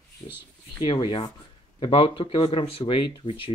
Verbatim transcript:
Yes, here we are. About two kilograms weight, which